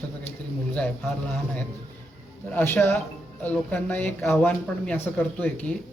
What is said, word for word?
त्याचा काहीतरी मुलगा आहे, फार लहान आहेत. तर अशा लोकांना एक आव्हान पण मी असं करतोय की